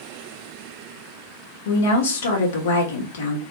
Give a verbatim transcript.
We now started the wagon down